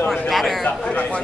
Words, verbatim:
or better or